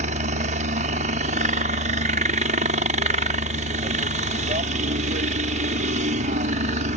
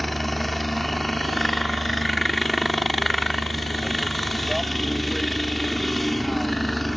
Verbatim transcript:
(no speech)